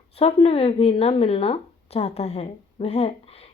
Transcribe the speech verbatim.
स्वप्न में भी न मिलना चाहता है। वह